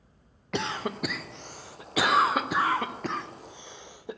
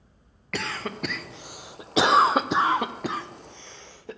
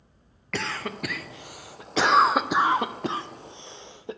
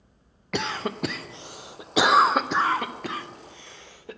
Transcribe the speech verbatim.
(no speech)